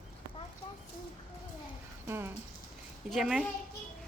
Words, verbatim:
Hmm. Idziemy?